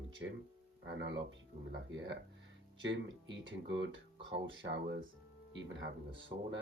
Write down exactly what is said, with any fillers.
gym. I know a lot of people will be like, yeah, gym, eating good, cold showers, even having a sauna.